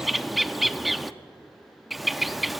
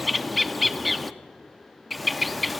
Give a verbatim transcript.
(no speech)